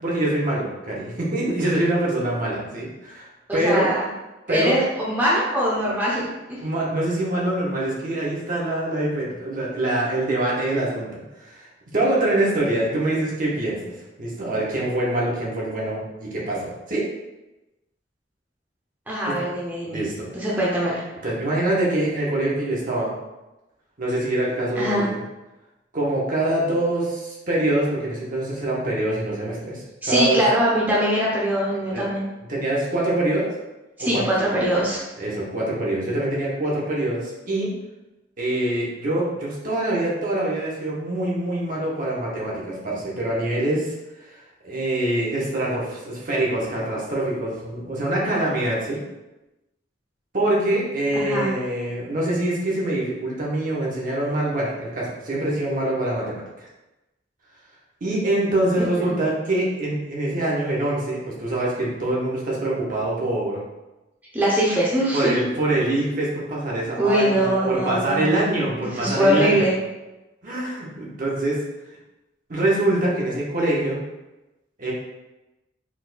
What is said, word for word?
Porque yo soy malo, Cari. Yo soy una persona mala, ¿sí? O Pero, sea, ¿eres pero, o malo o normal? ma- no sé si malo o normal, es que ahí está la, la dife- la- la- el debate del asunto. Te voy a contar una historia y tú me dices qué piensas. ¿Listo? A ver quién fue el malo, quién fue el bueno y qué pasó. ¿Sí? Ajá, a ver, dime, dime. Listo. Entonces cuéntamela. Entonces, imagínate que en el colegio que yo estaba, no sé si era el caso del Ajá. tuyo, como cada dos periodos, porque en ese entonces eran periodos y no semestres, cada Sí, dos, claro, a mí también era periodo, el mío eh, también. ¿tenías cuatro periodos? ¿O Sí, cuántos? cuatro periodos. Eso, cuatro periodos. Yo también tenía cuatro periodos y eh, yo, yo toda la vida, toda la vida he sido muy, muy malo para matemáticas, parce, pero a niveles eh, estratosféricos, catastróficos, o sea, una calamidad, ¿sí? Porque Ajá. eh, no sé si es que se me dificulta a mí o me enseñaron mal, bueno, el caso, siempre he sido malo para matemáticas. Y entonces Ujú. resulta que en, en ese año, en once pues tú sabes que todo el mundo está preocupado por, Las IFES. por el, por el ICFES, por pasar esa Uy, vaina, no, por no, pasar el no. año, por Eso pasar fue el año. horrible. Entonces, resulta que en ese colegio, eh,